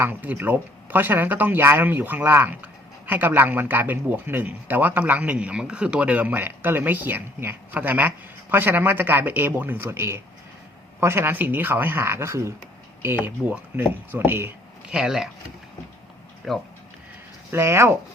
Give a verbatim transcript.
ลังติดลบเพราะฉะนั้นก็ต้องย้ายมันมาอยู่ข้างล่างให้กำลังมันกลายเป็นบวกหนึ่งแต่ว่ากำลังหนึ่งมันก็คือตัวเดิมมาแหละก็เลยไม่เขียนไงเข้าใจไหมเพราะฉะนั้นมันจะกลายเป็น a บวกหนึ่งส่วน a เพราะฉะนั้นสิ่งที่เขาให้หาก็คือ a บวกหนึ่งส่วน a แค่แหละจบแล้ว